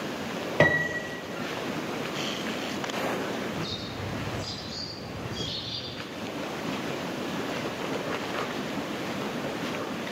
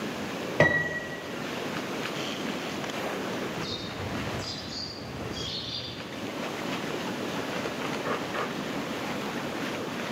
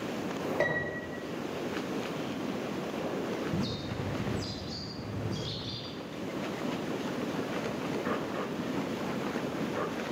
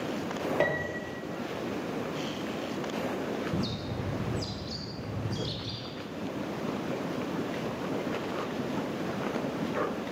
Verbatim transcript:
(no speech)